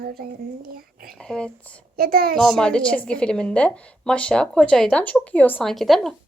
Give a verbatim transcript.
diye. Evet. Ya da normalde çizgi filminde Maşa Kocayı'dan çok yiyor sanki, değil mi?